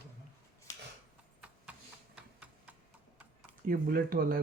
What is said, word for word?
ये बुलेट वाला है।